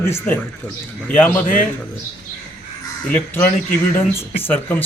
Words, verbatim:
दिसतंय यामध्ये electronic evidence circum